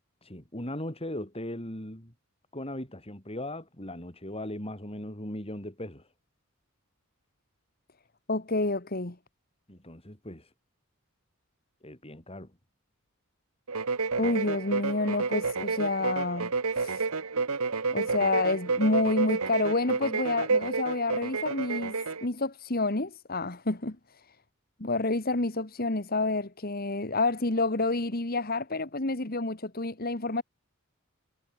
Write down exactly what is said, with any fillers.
Sí, una noche de hotel con habitación privada, la noche vale más o menos un millón de pesos. Ok, ok. Entonces, pues, es bien caro. Uy, Dios mío, no, pues, o sea, o sea, es muy, muy caro. Bueno, pues voy a, o sea, voy a revisar mis, mis opciones. Ah, voy a revisar mis opciones a ver qué, a ver si logro ir y viajar, pero pues me sirvió mucho tu, la información.